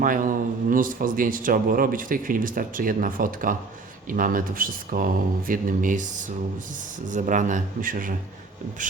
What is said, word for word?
Mają mnóstwo zdjęć, trzeba było robić. W tej chwili wystarczy jedna fotka i mamy to wszystko w jednym miejscu zebrane. Myślę, że przy